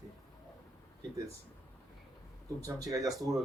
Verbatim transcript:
ठीक आहे, तुमची आमची काही जास्त ओळख